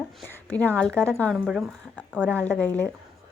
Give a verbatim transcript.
പിന്നെ ആൾക്കാരെ കാണുമ്പോഴും ഒരാളുടെ കയ്യിൽ